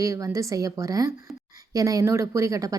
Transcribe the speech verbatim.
வந்து செய்ய போகிறேன். ஏன்னா என்னோடய பூரிக்கட்டை